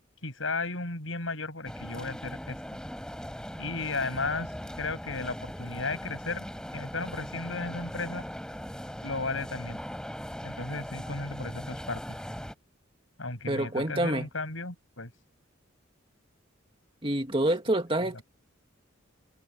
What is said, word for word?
quizá hay un bien mayor por el que yo voy a hacer esto. Y además creo que la oportunidad de crecer y estar creciendo en esa empresa lo vale también. Entonces estoy contento por esas dos partes. Aunque Pero me toque hacer un cuéntame, cambio, pues ¿y todo esto lo estás, est-